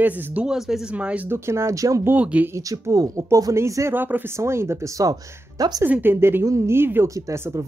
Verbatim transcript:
vezes, duas vezes mais do que na de hambúrguer. E, tipo, o povo nem zerou a profissão ainda, pessoal. Dá pra vocês entenderem o nível que tá essa profissão.